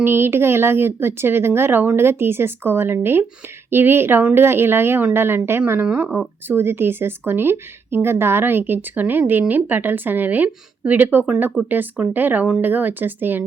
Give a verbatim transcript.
నీట్‌గా ఇలాగే వచ్చే విధంగా రౌండ్‌గా తీసేసుకోవాలండి. ఇవి రౌండ్‌గా ఇలాగే ఉండాలంటే మనము సూది తీసేసుకొని ఇంకా దారం ఎక్కించుకొని దీన్ని పెటల్స్ అనేవి విడిపోకుండా కుట్టేసుకుంటే రౌండ్‌గా వచ్చేస్తాయండి.